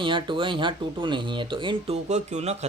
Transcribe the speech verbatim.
यहाँ टू है, यहाँ टू टू नहीं है, तो इन टू को क्यों ना